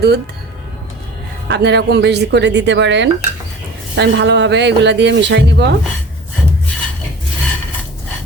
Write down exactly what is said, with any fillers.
দুধ আপনারা কম বেশি করে দিতে পারেন। আমি ভালোভাবে এগুলা দিয়ে মিশাই নিব।